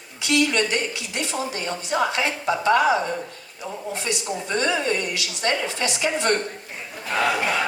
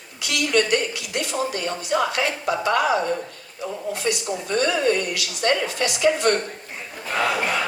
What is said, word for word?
qui, le dé, qui défendait en disant « Arrête, papa, euh, on, on fait ce qu'on veut et Gisèle, elle fait ce qu'elle veut. »